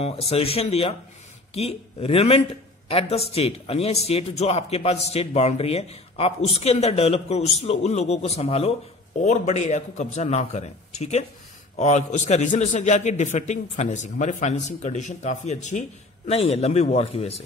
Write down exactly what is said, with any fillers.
Suggestion दिया कि रिमेंट at the state, यानी स्टेट जो आपके पास स्टेट बाउंड्री है आप उसके अंदर डेवलप करो, उस लो, उन लोगों को संभालो और बड़े एरिया को कब्जा ना करें, ठीक है। और उसका रीजन इसने दिया कि डिफेक्टिंग फाइनेंसिंग, हमारी फाइनेंसिंग कंडीशन काफी अच्छी नहीं है लंबी वॉर की वजह से।